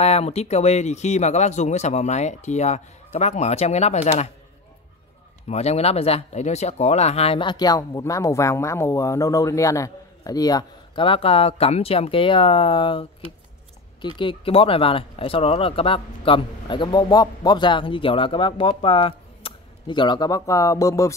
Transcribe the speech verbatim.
Một tip keo bê thì khi mà các bác dùng cái sản phẩm này ấy, thì các bác mở trong cái nắp này ra này, mở trong cái nắp này ra, đấy nó sẽ có là hai mã keo, một mã màu vàng, mã màu nâu nâu đen đen này. Đấy thì các bác cắm cho em cái cái cái cái, cái bóp này vào này, đấy, sau đó là các bác cầm đấy, cái bóp bóp bóp ra như kiểu là các bác bóp như kiểu là các bác bơm bơm